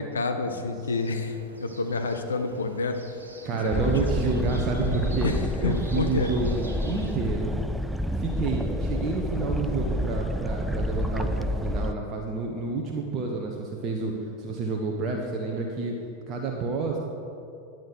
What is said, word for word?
Recado assim que eu tô me arrastando por dentro. Cara, eu não vou te julgar, sabe por quê? Eu fiz o jogo inteiro. Fiquei, cheguei no final do jogo pra, pra, pra derrotar o final, na fase, no, no último puzzle, né? Se você fez o. Se você jogou o Breath, você lembra que cada boss